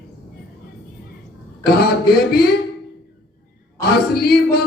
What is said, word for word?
कहा देवी असली